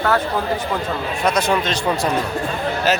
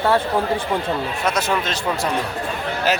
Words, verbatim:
সাতাশ উনত্রিশ পঞ্চান্ন সাতাশ উনত্রিশ পঞ্চান্ন এক